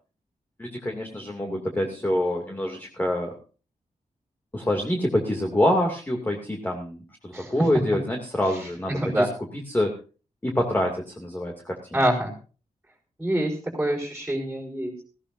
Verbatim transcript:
Люди, конечно же, могут опять всё немножечко усложнить и пойти за гуашью, пойти там что-то такое делать. Знаете, сразу же надо пойти Да. скупиться и потратиться, называется картина. Ага. Есть такое ощущение, есть.